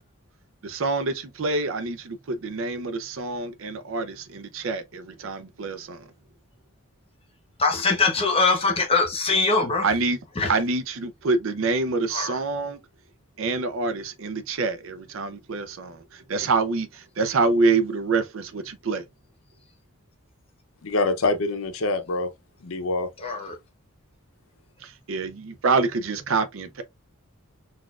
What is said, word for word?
The song that you play, I need you to put the name of the song and the artist in the chat every time you play a song. I sent that to uh fucking uh, C E O, bro. I need I need you to put the name of the song and the artist in the chat every time you play a song. That's how we that's how we're able to reference what you play. You gotta type it in the chat, bro. D-Wall. All right. Yeah, you probably could just copy and paste.